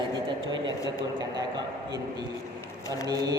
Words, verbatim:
ที่จะช่วยเหลือเกื้อกูลกันได้ก็ยินดีวันนี้